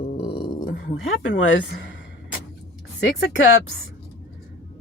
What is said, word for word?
What happened was Six of Cups